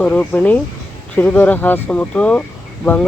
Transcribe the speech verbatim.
స్వరూపిణి చిరుదరహాసముతో బంగారు